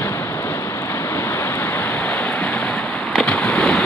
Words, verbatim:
(no speech)